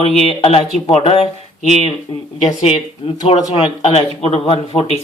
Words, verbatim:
और ये इलायची पाउडर है, ये जैसे थोड़ा सा इलायची पाउडर वन फोर्टी